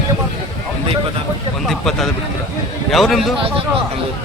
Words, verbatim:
ಒಂದು ಇಪ್ಪತ್ತು ಒಂದು ಇಪ್ಪತ್ತಾದ್ರು ಬಿಡ್ತೀರಾ? ಯಾವ ನಿಮ್ಮದು?